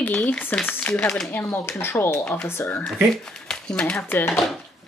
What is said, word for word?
Piggy, since you have an animal control officer. Okay. He might have to